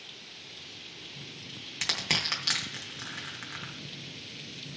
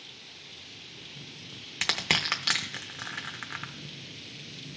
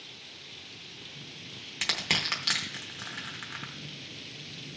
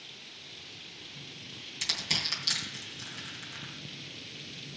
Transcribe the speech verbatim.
(no speech)